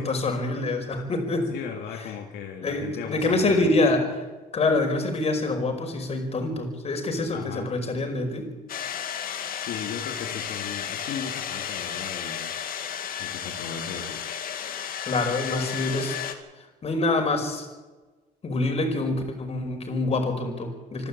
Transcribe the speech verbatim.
Pues horrible, o sea. Sí, ¿verdad? Como que la gente ¿De, de qué me abusa de eso. serviría? Claro, ¿de qué me serviría ser guapo si soy tonto? Es que es eso, que se Ajá. aprovecharían de ti. Sí, yo creo que sí podría. Aquí mucha gente, la verdad, de, de que se aprovecha de ti. Claro, y más si eres- no hay nada más gulible que un, que un, que un guapo tonto, del que